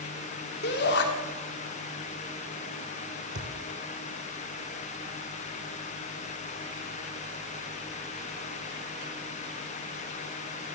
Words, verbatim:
(no speech)